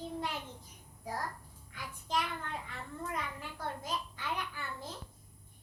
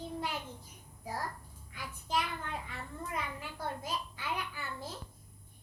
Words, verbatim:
Maggi. তো আজকে আমার আম্মু রান্না করবে আর আমি